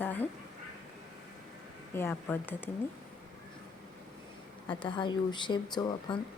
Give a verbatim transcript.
आहे या पद्धतीने. आता हा यू शेप जो आपण